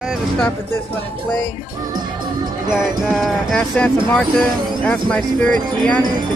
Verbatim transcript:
I'm going to stop at this one and play. We got uh, Ask Santa Marta, Ask My Spirit, Giannis.